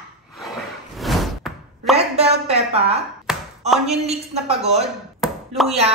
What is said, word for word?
red bell pepper, onion leeks na pagod, luya,